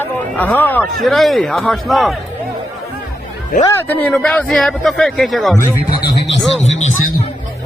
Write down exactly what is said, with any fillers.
Aham, tira aí, arrocha não. Eita, menino, o Belzinho é, botou freio quente agora. Vem pra cá, vem Marcelo, vem Marcelo.